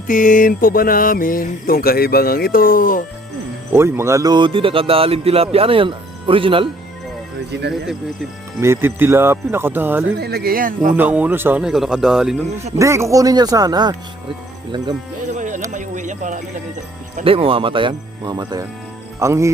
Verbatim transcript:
Tin po ba namin tong kahibangang ito? Oy, mga lodi, nakadaling tilapia. Ano yan? Original? Oh, original native, native. Native tilapia, nakadali. Sana ilagay yan? Una-una sana, ikaw nakadali nun. Hindi, kukunin niya sana. Ilanggam. May uwi yan para ilagay sa... Hindi, mamamatay yan. Mamamatay yan. Ang